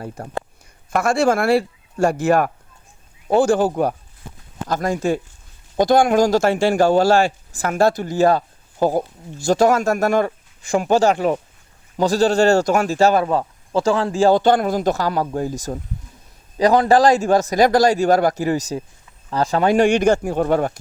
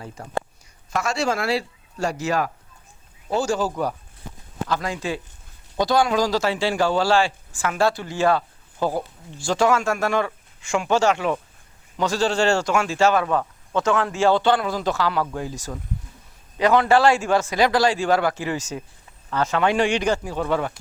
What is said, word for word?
बनाईताम फाँकाते बनाने লাগিয়া ও দেখো গুয়া আপনার ইনতে কতখান পর্যন্ত টাইন টাইন গাঁওয়ালায় চান্দা তুলিয়া যতখান টানটানোর সম্পদ আসলো মসজিদের জেরে যতখান দিতে পারবা অতখান দিয়া অতখান পর্যন্ত খাম আগুয়াই লিছন এখন ডালাই দিবার স্ল্যাব ডালাই দিবার বাকি রয়েছে আর সামান্য ইট গাঁথনি করবার বাকি